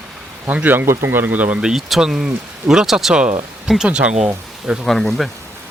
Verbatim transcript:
광주 양벌동 가는 거 잡았는데 이천 으라차차 풍천장어에서 가는 건데